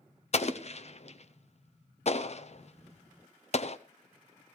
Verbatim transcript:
(no speech)